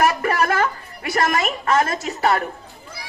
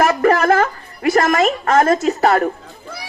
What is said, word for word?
శతాబ్దాల విషయమై ఆలోచిస్తాడు.